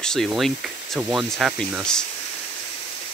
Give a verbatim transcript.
actually link to one's happiness.